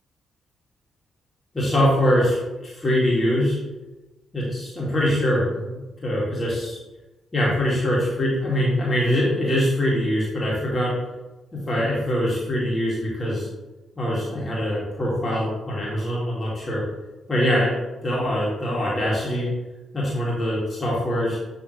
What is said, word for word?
The software is free to use. It's I'm pretty sure because that's yeah I'm pretty sure it's free. I mean I mean it is, it is free to use, but I forgot if I if it was free to use because I was I had a profile on Amazon. I'm not sure, but yeah, the uh, the Audacity. That's one of the softwares